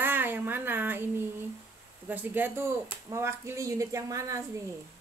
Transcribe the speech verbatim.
Ah, yang mana ini? Tugas tiga itu mewakili unit yang mana sih?